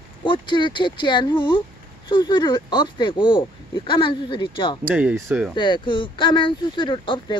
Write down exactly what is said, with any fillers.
꽃을 채취한 후 수술을 없애고 이 까만 수술 있죠? 네, 예, 있어요. 네, 그 까만 수술을 없애고